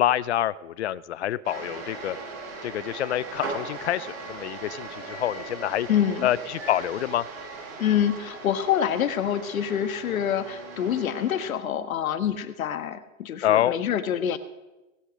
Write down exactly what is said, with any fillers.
拉一下二胡这样子，还是保有这个这个就相当于重新开始这么一个兴趣之后，你现在还、嗯、呃继续保留着吗？嗯，我后来的时候其实是读研的时候啊、呃，一直在就是没事就练。